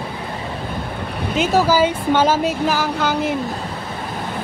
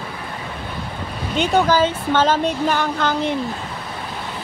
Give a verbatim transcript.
Dito guys, malamig na ang hangin.